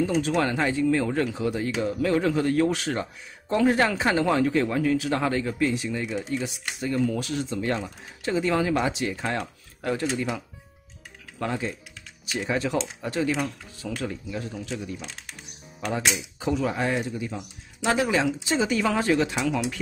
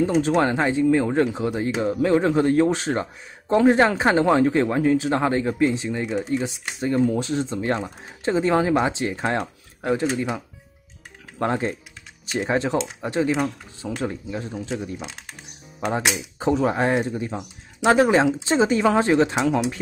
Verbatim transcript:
电动之外呢，它已经没有任何的一个没有任何的优势了。光是这样看的话，你就可以完全知道它的一个变形的一个一个这个模式是怎么样了。这个地方先把它解开啊，还有这个地方把它给解开之后，啊、呃，这个地方从这里应该是从这个地方把它给抠出来，哎，这个地方。那这个两这个地方它是有个弹簧片。